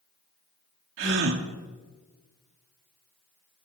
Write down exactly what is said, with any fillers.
(no speech)